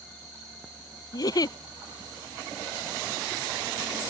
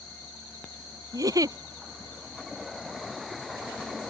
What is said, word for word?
(no speech)